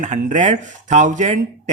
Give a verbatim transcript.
hundred thousand